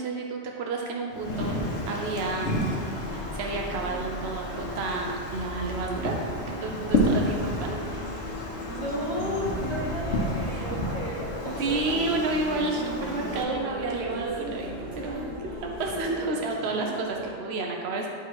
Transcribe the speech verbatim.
Cindy, ¿tú te acuerdas que en un punto había, se había acabado toda, toda la levadura? Todo el mundo estaba sin ropa. No, sí, uno iba al supermercado y no había levadura. Pero, ¿qué está pasando? O sea, todas las cosas que podían acabar